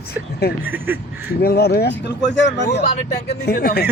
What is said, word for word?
Signal মারে signal কই যাবেন? ও পানির ট্যাঙ্কের নিচে যাবো।